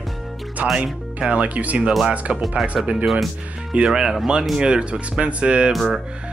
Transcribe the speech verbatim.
time, kind of like you've seen the last couple packs I've been doing. Either ran out of money, or they're too expensive, or